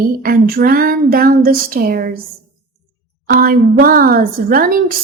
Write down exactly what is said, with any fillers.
and ran down the stairs. I was running